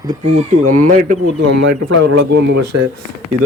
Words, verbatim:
ഇത് പൂത്തു, നന്നായിട്ട് പൂത്തു, നന്നായിട്ട് ഫ്ലവറുകളൊക്കെ വന്നു. പക്ഷേ ഇത്